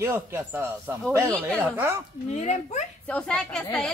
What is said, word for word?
¿Qué os que hasta San Pedro le irás acá? Miren pues. O sea que hasta él